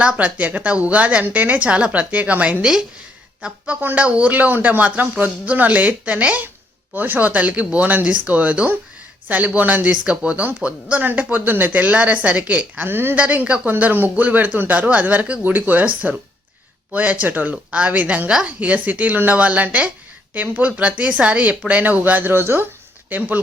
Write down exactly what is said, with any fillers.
అంతా ప్రత్యేకత. ఉగాది అంటేనే చాలా ప్రత్యేకమైంది. తప్పకుండా ఊర్లో ఉంటే మాత్రం పొద్దున లేస్తేనే పోషవతలకి బోనం తీసుకోవద్దు, చలి బోనం తీసుకుపోతాం. పొద్దునంటే పొద్దున్నే తెల్లారేసరికి అందరూ ఇంకా కొందరు ముగ్గులు పెడుతుంటారు, అది వరకు గుడి పోయేస్తారు పోయొచ్చేటోళ్ళు. ఆ విధంగా ఇక సిటీలు ఉన్న వాళ్ళంటే టెంపుల్ ప్రతిసారి ఎప్పుడైనా ఉగాది రోజు టెంపుల్